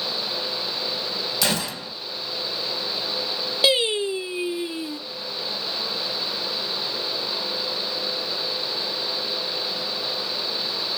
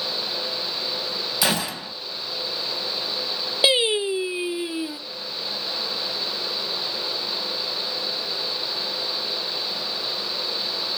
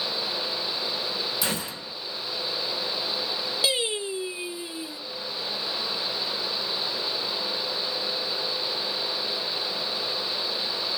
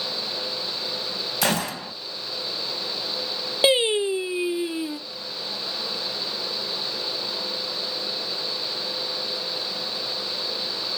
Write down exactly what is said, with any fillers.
(no speech)